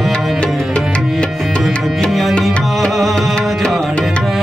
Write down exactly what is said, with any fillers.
(no speech)